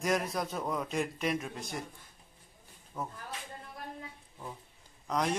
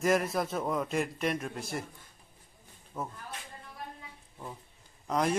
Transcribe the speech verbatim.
There is also oh, ten, ten rupees. Oh. Oh. Uh, you